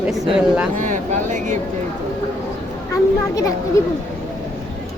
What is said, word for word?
বিসমিল্লাহ। হ্যাঁ পারলে গিফট চাই তো। আমি মাকে ডাকতে দিব।